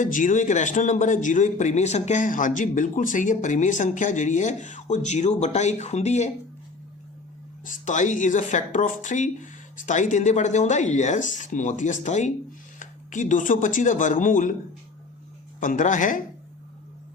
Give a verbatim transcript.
Zero एक rational number है, zero एक परिमेय संख्या है। हाँ जी बिल्कुल सही है, परिमेय संख्या जी है वो जीरो बटा एक होंगी है। सताई is a factor of three, सताई तीन दे पढ़ते होंगे यस, नौती है सताई। कि दो सौ पच्ची का वर्गमूल पंद्रह है,